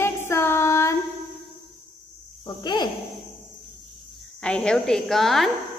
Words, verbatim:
action. Okay. I have taken